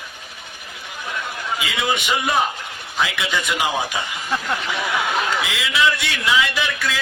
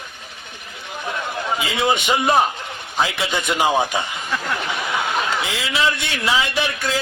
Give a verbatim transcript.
युनिव्हर्सलला ऐका त्याचं नाव आता. Energy neither create